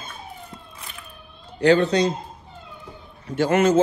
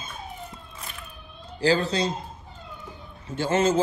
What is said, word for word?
everything. The only way